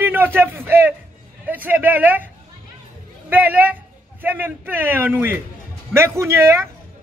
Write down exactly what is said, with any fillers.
You know, c'est belle, belle, c'est même plein en nous. Mais qu'on y est,